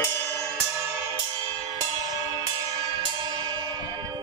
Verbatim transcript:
(no speech)